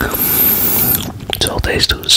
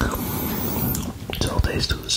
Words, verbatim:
So deze doet